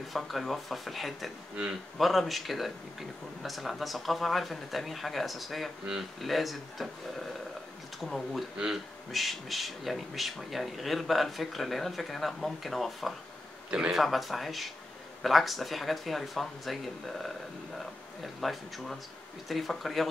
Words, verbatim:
بيفكر يوفر في الحته دي. بره مش كده، يمكن يكون الناس اللي عندها ثقافه عارف ان التامين حاجه اساسيه مم. لازم تكون موجوده. مم. مش مش يعني مش يعني غير بقى الفكر اللي هنا، الفكره هنا ممكن اوفرها، ينفع ما ادفعهاش، بالعكس ده في حاجات فيها ريفاند زي اللايف انشورنس، يبتدي يفكر ياخد